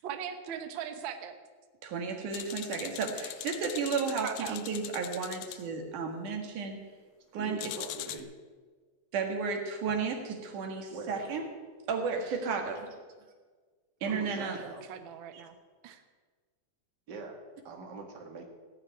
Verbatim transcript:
twentieth through the twenty-second. twentieth through the twenty-second. So just a few little housekeeping things I wanted to um, mention. Glenn, it's February twentieth to twenty-second. Oh, where? Chicago. Internet on. Treadmill right now. Yeah, I'm, I'm gonna try to make